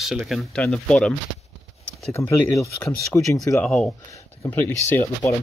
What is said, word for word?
silicone down the bottom to completely, it'll come squidging through that hole to completely seal up the bottom.